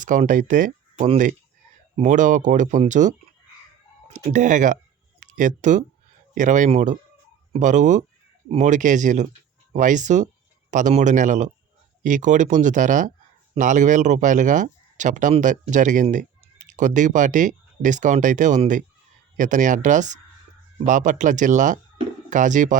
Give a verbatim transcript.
Discount అయితే ఉంది. మూడవ కోడిపుంజు డేగ, ఎత్తు ఇరవై మూడు, బరువు మూడు కేజీలు, వయసు పదమూడు నెలలు. ఈ కోడిపుంజు ధర నాలుగు వేల రూపాయలుగా చెప్పడం ద జరిగింది. కొద్దిపాటి డిస్కౌంట్ అయితే ఉంది. ఇతని అడ్రస్ బాపట్ల జిల్లా కాజీపా